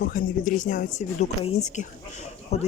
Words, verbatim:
трохи не відрізняються від українських.